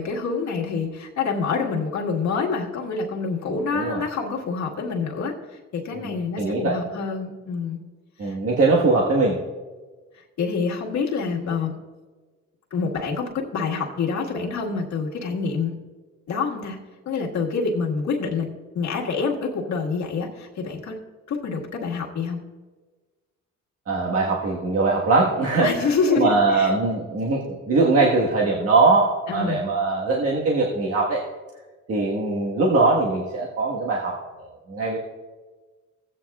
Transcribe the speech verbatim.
Cái hướng này thì nó đã mở ra mình một con đường mới mà, có nghĩa là con đường cũ nó Đúng rồi. nó không có phù hợp với mình nữa, thì cái này Ừm, nó mình sẽ nghĩ phù vậy. hợp hơn. Ừm. Ừm, mình thấy nó phù hợp với mình. Vậy thì hông biết là, ờ, một bạn có một cái bài học gì đó cho bản thân mà từ cái trải nghiệm đó hông ta? Có nghĩa là từ cái việc mình quyết định là ngã rẽ một cái cuộc đời như vậy á, thì bạn có rút ra được một cái bài học gì hông? À, bài học thì nhiều bài học lắm. Nhưng mà, ừm hưm, ví dụ ngay từ thời điểm đó mà để Ừm. mà dẫn đến cái việc nghỉ học ấy, thì, ừm, lúc đó thì mình sẽ có một cái bài học, ừm, ngay